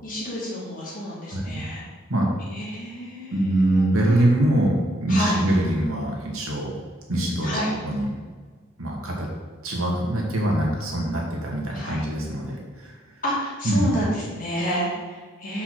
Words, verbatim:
西ドイツの方がそうなんですはい。ね。まあ、うーええ。ん、ベルリンも西はい。ベルリンは一応西ドイツはい。の方に、まあ、形はだけはなんかそうなってたみたいな感はい。じですので。あ、うん。そうなんですね。へえ。